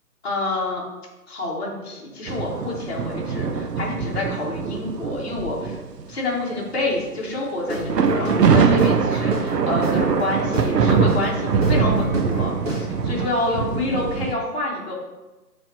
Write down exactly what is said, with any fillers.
呃，好问题。其实我目前为止还是只在考虑英国，因为我现在目前就 base 就生活在英国，然后我在这边其实呃的关系社会关系已经非常稳固了，所以说要要 relocate 要换一个